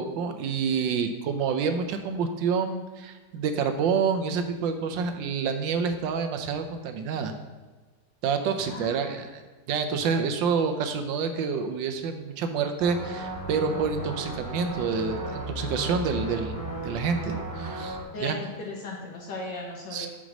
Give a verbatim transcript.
poco, y como había mucha combustión de carbón y ese tipo de cosas, la niebla estaba demasiado contaminada, estaba tóxica, era, ya, entonces eso ocasionó de que hubiese mucha muerte, pero por intoxicamiento, de, intoxicación del, del- de la gente, ya. Eh, interesante, no sabía, no sabía.